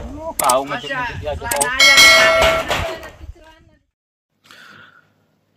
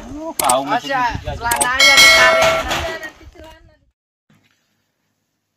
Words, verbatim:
Oh, kau masih dia